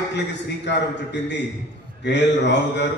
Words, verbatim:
శ్రీకారం చుట్టింది కేఎల్ రావు గారు.